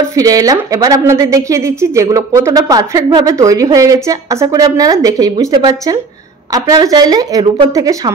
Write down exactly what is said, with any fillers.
ফিরে এলাম। এবার আপনাদের দেখিয়ে দিচ্ছি যেগুলো কতটা পারফেক্ট ভাবে তৈরি হয়ে গেছে। আশা করি আপনারা দেখেই বুঝতে পারছেন। আপনারা চাইলে এর উপর থেকে